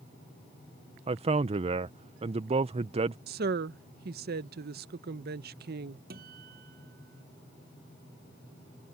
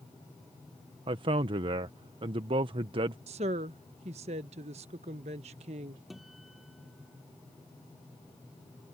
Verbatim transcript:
I found her there, and above her dead... Sir, he said to the Skookumbench king,